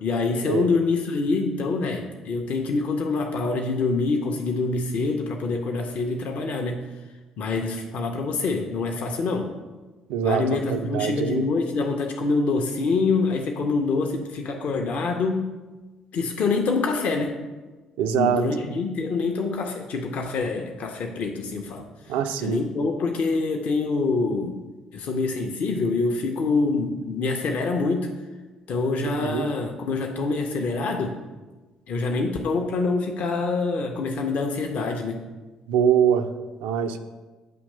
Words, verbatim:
E aí, se eu não dormir isso aí, então, né, eu tenho que me controlar para a hora de dormir, conseguir dormir cedo, para poder acordar cedo e trabalhar, né? Mas falar para você, não é fácil, não. A Exato, na alimentação chega de verdade. noite, dá vontade de comer um docinho, aí você come um doce e fica acordado. Isso que eu nem tomo café, né? Durante o Exato. dia inteiro nem tomo café. Tipo café, café preto, assim eu falo. Ah, Eu sim. nem tomo porque eu tenho. Eu sou meio sensível e eu fico. Me acelera muito. Então eu Uhum. já. Como eu já tô meio acelerado, eu já nem tomo pra não ficar. Começar a me dar ansiedade, né? Boa. Nice.